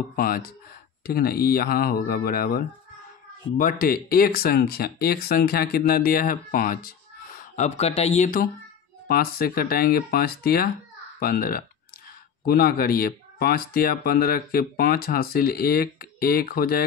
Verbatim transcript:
पाँच, ठीक है ना, ये यहाँ होगा बराबर बटे एक संख्या, एक संख्या कितना दिया है पाँच। अब कटाइए तो पाँच से कटाएंगे, पाँच दिया पंद्रह, गुना करिए पाँच दिया पंद्रह के पाँच हासिल एक, एक हो जाएगा